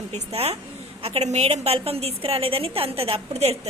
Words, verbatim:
పంపిస్తా. అక్కడ మేడం బల్పం తీసుకురాలేదని తంతది, అప్పుడు తెలుస్తుంది.